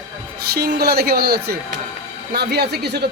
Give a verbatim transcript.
শিংগুলা দেখে বোঝা যাচ্ছে, নাভি আছে কিছুটা